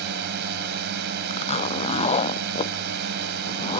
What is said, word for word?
(no speech)